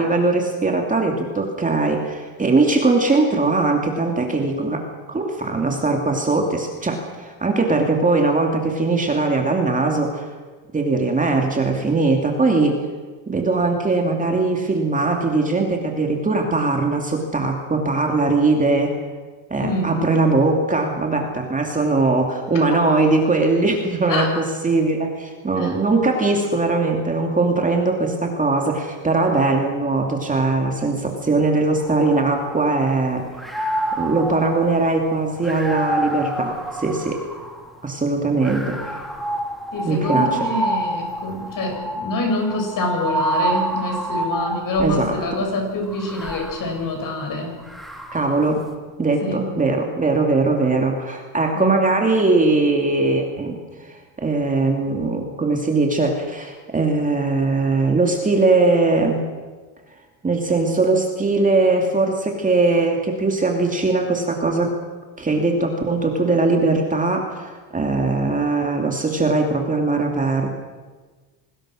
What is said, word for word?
a livello respiratorio è tutto ok. E mi ci concentro anche, tant'è che dico, ma come fanno a stare qua sotto? Cioè, anche perché poi una volta che finisce l'aria dal naso devi riemergere, è finita. Poi vedo anche magari filmati di gente che addirittura parla sott'acqua, parla, ride, eh, apre la bocca. Vabbè, per me sono umanoidi quelli, non è possibile. Non, non capisco veramente, non comprendo questa cosa. Però è bello il nuoto, cioè la sensazione dello stare in acqua è... lo paragonerei quasi alla libertà. Sì, sì, assolutamente. Sì, Mi secondo piace. me, cioè, noi non possiamo volare, esseri umani, però questa è la Esatto. cosa più vicina che c'è a nuotare. Cavolo, detto, Sì. vero, vero, vero, vero. Ecco, magari, ehm, come si dice, eh, lo stile, nel senso, lo stile forse che, che più si avvicina a questa cosa che hai detto appunto tu della libertà, eh, lo associerei proprio al mare aperto.